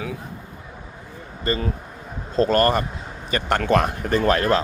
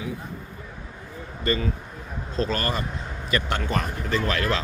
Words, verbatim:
ดึงหกล้อครับเจ็ดตันกว่าจะดึงไหวหรือเปล่า